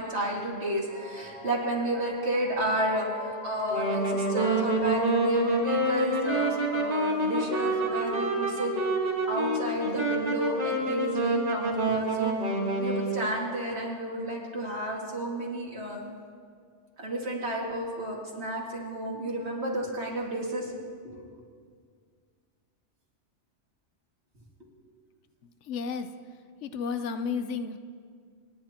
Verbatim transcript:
childhood days, like when we were kid, our uh, like sisters or parents, they would make us uh, uh, dishes where we would sit outside the window and it is rain comes here, so we would stand there and we would like to have so many uh, uh, different type of uh, snacks in home. You remember those kind of dishes? Yes, it was amazing.